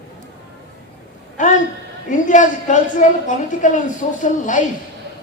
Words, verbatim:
And India's cultural, political and social life